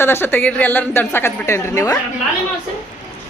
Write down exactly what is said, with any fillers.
ತದಷ್ಟ ತೆಗೀರಿ ಎಲ್ಲರನ್ನ ದಡ್ಸಾಕತ್ ಬಿಟ್ಟೇನ್ರಿ ನೀವು